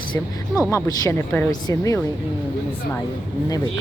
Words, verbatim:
Ну, мабуть, ще не переоцінили, не знаю, не виконали.